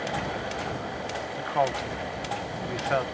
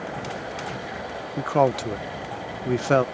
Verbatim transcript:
We crawled to it. We felt